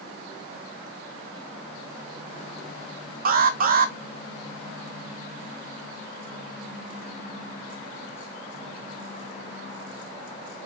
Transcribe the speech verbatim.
(no speech)